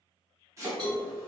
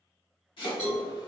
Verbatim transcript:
(no speech)